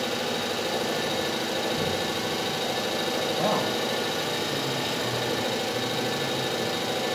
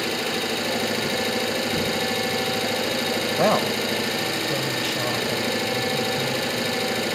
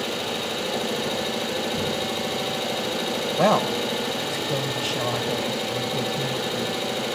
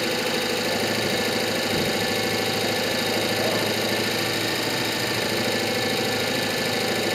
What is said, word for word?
Well.